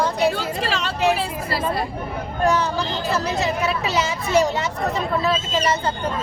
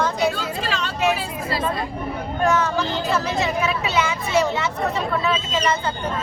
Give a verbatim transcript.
మాకు సంబంధించిన correct labs లేవు. ల్యాబ్స్ కోసం కొండగట్టుకు వెళ్ళాల్సి వస్తుంది.